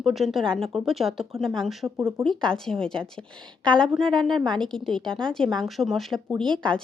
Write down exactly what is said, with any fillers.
পর্যন্ত রান্না করব যতক্ষণ না মাংস পুরোপুরি কালচে হয়ে যাচ্ছে। কালাভুনা রান্নার মানে কিন্তু এটা না যে মাংস মশলা পুড়িয়ে কালচে